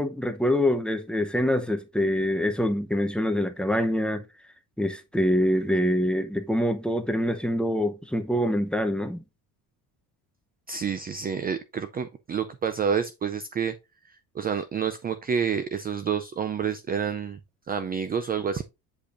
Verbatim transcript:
recuerdo es- escenas, este, eso que mencionas de la cabaña, este, de, de cómo todo termina siendo pues, un juego mental, ¿no? Sí, sí, sí. eh, creo que lo que pasaba después es que, o sea, no, no es como que esos dos hombres eran amigos o algo así,